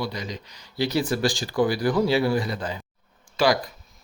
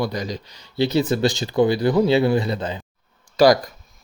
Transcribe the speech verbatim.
моделі. Який це безщитковий двигун, як він виглядає. Так,